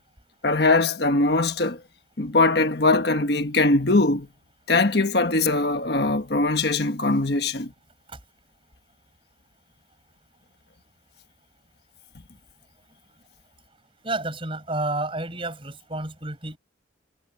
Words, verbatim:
perhaps the most important work and we can do. Thank you for this uh, uh, pronunciation conversation. Yeah, that's an uh, idea of responsibility